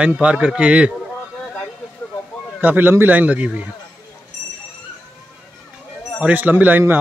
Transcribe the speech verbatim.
line पार करके काफ़ी लंबी लाइन लगी हुई है और इस लंबी लाइन में